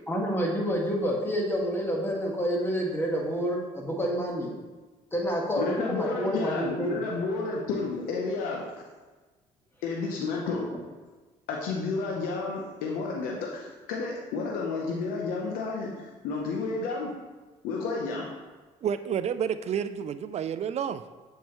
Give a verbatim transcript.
Ana wa juba juba kia jong le lo ben ko ye le grade abor abu ko mani kana ko ma ko ma to area e dismantle a ci bira jam e waraga kade waraga mo ci bira jam ta long ti we gam we ko jam we we de be clear juba juba ye lo